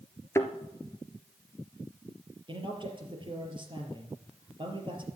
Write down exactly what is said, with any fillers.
In an object of the pure understanding, only that